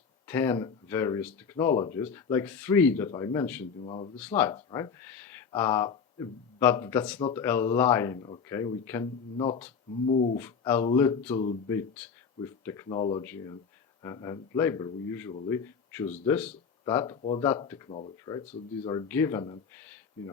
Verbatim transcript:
ten various technologies, like three that I mentioned in one of the slides, right? Uh, but that's not a line, okay? We cannot move a little bit with technology and, and, and labor. We usually choose this, that, or that technology, right? So these are given, and